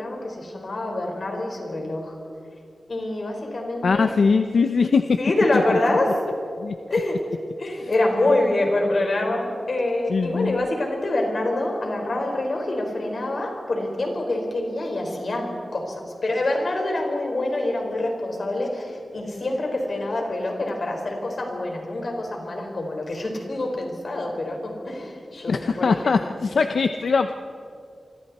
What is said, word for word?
que se llamaba Bernardo y su reloj. Y básicamente... Ah, sí, sí, sí. ¿Sí? ¿Te lo acordás? Era muy viejo el programa. Eh, sí, y bueno, y básicamente Bernardo agarraba el reloj y lo frenaba por el tiempo que él quería y hacía cosas. Pero Bernardo era muy bueno y era muy responsable y siempre que frenaba el reloj era para hacer cosas buenas, nunca cosas malas como lo que yo tengo pensado, pero no. Yo, por ejemplo, o sea que iba